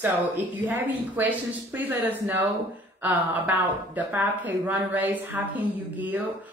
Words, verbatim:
So if you have any questions, please let us know uh, about the five K run race. How can you give?